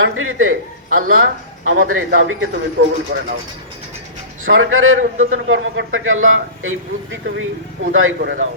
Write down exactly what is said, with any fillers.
কান্ট্রিতে আল্লাহ আমাদের এই দাবিকে তুমি কবুল করে নাও। সরকারের ঊর্ধ্বতন কর্মকর্তাকে আল্লাহ এই বুদ্ধি তুমি উদয় করে দাও।